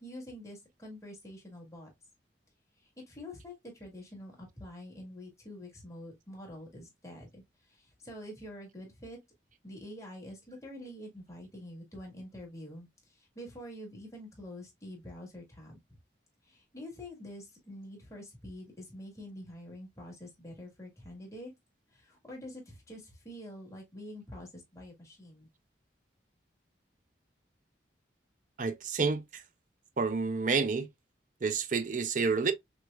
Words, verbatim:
using these conversational bots. It feels like the traditional apply in wait two weeks mo- model is dead. So if you're a good fit, the A I is literally inviting you to an interview before you've even closed the browser tab. Do you think this need for speed is making the hiring process better for candidates? Or does it f- just feel like being processed by a machine? I think for many, this speed is a relief.